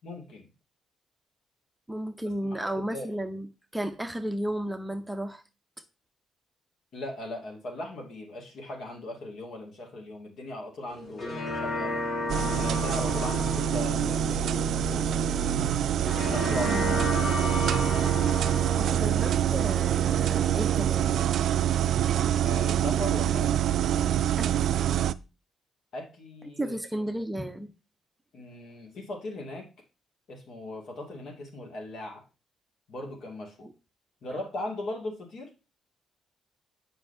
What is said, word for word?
ممكن. بس ممكن، مع او خد بالك. مثلا كان اخر اليوم لما انت رحت. لا لا، الفلاح ما بيبقاش في حاجة عنده آخر اليوم ولا مش آخر اليوم، الدنيا على طول عنده يعني شغالة. يعني هتلاقي على طول عنده كفتة موجودة، الأكل على طول موجود. طب جربت آه، ايه كمان؟ آه سفر ولا أكل؟ اكل. اكل في أكل. اسكندرية يعني. مم، في فطير هناك اسمه فطاطر هناك اسمه القلاع، برضو كان مشهور. جربت عنده برضو الفطير.